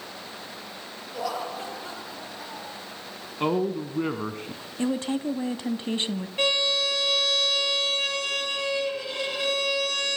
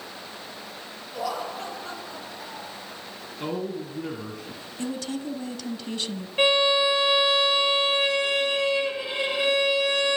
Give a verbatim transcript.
Oh, the rivers. It would take away a temptation with